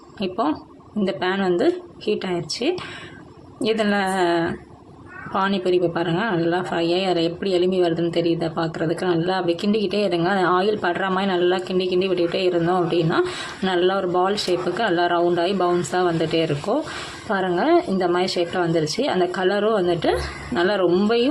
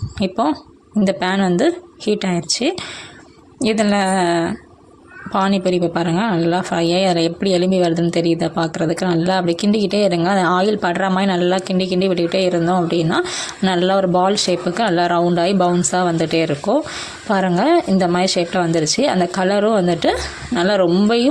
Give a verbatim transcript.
இப்போது இந்த பேன் வந்து ஹீட் ஆகிடுச்சு. இதில் பானிபூரி இப்போ பாருங்கள் நல்லா ஃப்ரை ஆகி அதில் எப்படி எலும்பி வருதுன்னு தெரியுது பார்க்குறதுக்கு. நல்லா அப்படி கிண்டிக்கிட்டே இருங்க. அது ஆயில் படுற மாதிரி நல்லா கிண்டி கிண்டி விட்டுக்கிட்டே இருந்தோம் அப்படின்னா நல்லா ஒரு பால் ஷேப்புக்கு நல்லா ரவுண்டாகி பவுன்ஸாக வந்துகிட்டே இருக்கும். பாருங்கள் இந்த மாதிரி ஷேப்பில் வந்துருச்சு. அந்த கலரும் வந்துட்டு நல்லா ரொம்பவும்